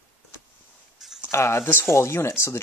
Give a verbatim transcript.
uh, this whole unit. So the